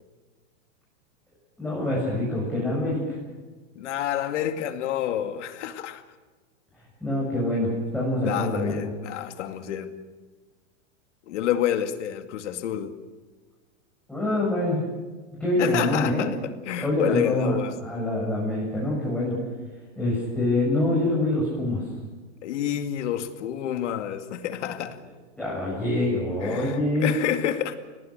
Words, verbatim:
No, me salí con que la América. Nada, la América no. No, qué bueno, estamos Nada, está acorde. bien, nada, estamos bien. Yo le voy al, este, al Cruz Azul. Ah, bueno, qué bien le ganó, ¿eh? Hoy le Hoy le ganó ganamos. a, a la, a la América, ¿no? Qué bueno. Este, no, yo le voy a los Pumas. Y los Pumas. Ya, oye, oye.